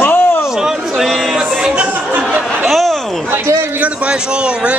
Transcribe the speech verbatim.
Oh! Shot, please! Oh! Damn, you gotta buy us all already.